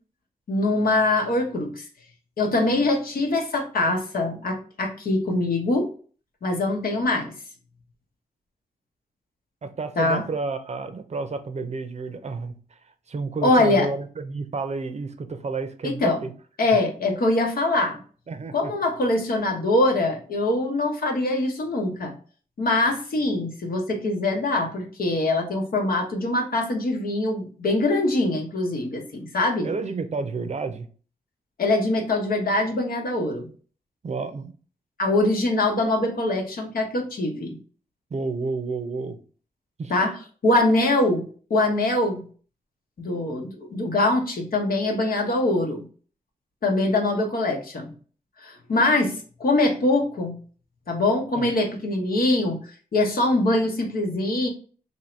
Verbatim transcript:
numa Horcrux. Eu também já tive essa taça a- aqui comigo, mas eu não tenho mais, A taça dá tá? pra, dá pra usar pra beber de verdade. Ah, se um colecionador Olha, olha pra mim e fala e, e escuta eu falar isso, quer me então, bater. é, é o que eu ia falar. Como uma colecionadora, eu não faria isso nunca. Mas sim, se você quiser, dá, porque ela tem o formato de uma taça de vinho bem grandinha, inclusive, assim, Ela sabe? é de metal de verdade? Ela é de metal de verdade banhada a ouro. Uau, A original da Nobel Collection, que é a que eu tive, uou, uou, uou, uou. tá? O anel, o anel do, do, do Gaunt também é banhado a ouro, também da Nobel Collection. Mas, como é pouco, tá bom? Como ele é pequenininho e é só um banho simplesinho,